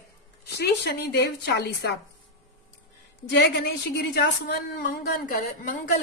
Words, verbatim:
श्री शनिदेव चालीसा। जय गणेश गिरिजा सुमन मंगल कर मंगल